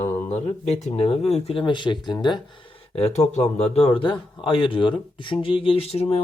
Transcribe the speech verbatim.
alanları betimleme ve öyküleme şeklinde e, toplamda dörde ayırıyorum. Düşünceyi geliştirmeye